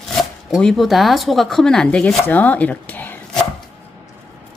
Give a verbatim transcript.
오이보다 소가 크면 안 되겠죠. 이렇게